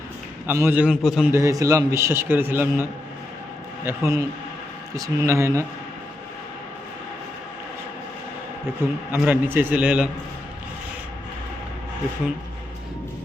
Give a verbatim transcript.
আমিও যখন প্রথম দেখেছিলাম বিশ্বাস করেছিলাম না, এখন কিছু মনে হয় না। দেখুন আমরা নিচে চলে এলাম, দেখুন